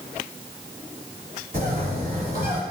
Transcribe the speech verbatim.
(no speech)